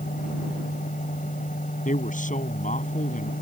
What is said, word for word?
They were so muffled and